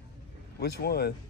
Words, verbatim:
Which one?